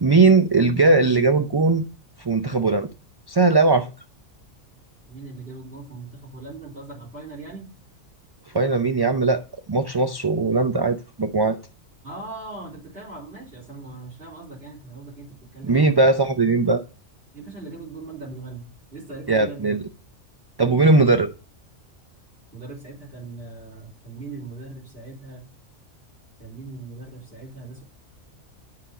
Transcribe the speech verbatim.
مين الجا اللي جاب الجون في منتخب هولندا؟ سهل قوي على فكره. مين اللي جاب الجون في منتخب هولندا؟ انت قصدك على الفاينل يعني؟ فاينل مين يا عم؟ لا، ماتش مصر وهولندا عادي في المجموعات. اه انت بتتكلم عن ماشي، اصل انا مش فاهم قصدك يعني، انا قصدك انت بتتكلم مين بقى يا صاحبي؟ مين بقى؟ يا باشا اللي جاب الجون مجدي عبد الغني، لسه قايل يا ابن دلوقتي. ال... طب ومين المدرب؟ المدرب ساعتها كان كان مين المدرب ساعتها؟ كان مين المدرب ساعتها؟